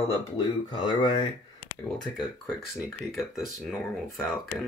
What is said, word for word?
The blue colorway. We'll take a quick sneak peek at this normal Falcon.